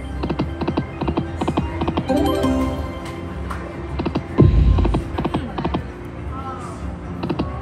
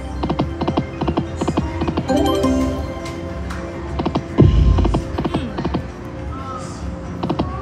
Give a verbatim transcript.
(no speech)